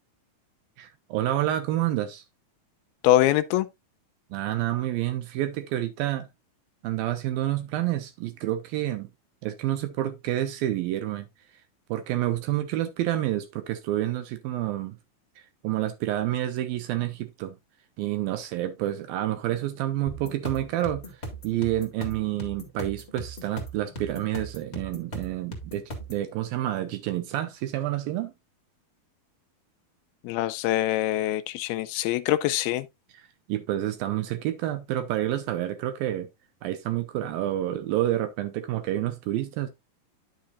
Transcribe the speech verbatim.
Hola, hola, ¿cómo andas? ¿Todo bien y tú? Nada, nada, muy bien. Fíjate que ahorita andaba haciendo unos planes y creo que es que no sé por qué decidirme. Porque me gustan mucho las pirámides, porque estuve viendo así como, como las pirámides de Giza en Egipto. Y no sé, pues a lo mejor eso está muy poquito, muy caro. Y en, en mi país pues están las, las pirámides en, en- de, de, ¿cómo se llama? De Chichen Itza, ¿sí se llaman así, no? Las de Chichen Itza, sí, creo que sí. Y pues está muy cerquita, pero para irlas a ver, creo que ahí está muy curado. Luego de repente como que hay unos turistas